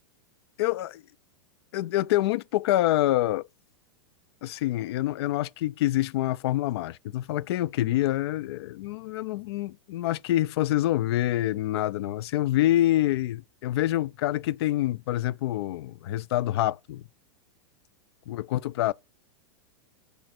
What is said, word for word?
Eu, eu, eu tenho muito pouca. Assim, eu não, eu não acho que, que existe uma fórmula mágica. Então, fala quem eu queria, é, é, não- eu não, não, não acho que fosse resolver nada, não. Assim, eu vi, eu vejo o cara que tem, por exemplo, resultado rápido, cu- curto prazo.